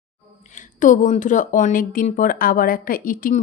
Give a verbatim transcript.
তো বন্ধুরা, অনেক দিন পর আবার একটা ইটিং